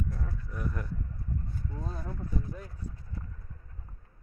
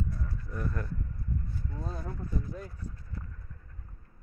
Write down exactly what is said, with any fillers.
Aham. Vamos lá na rampa também?